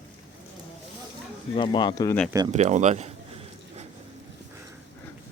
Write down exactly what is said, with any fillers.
Забагато людей прямо далі.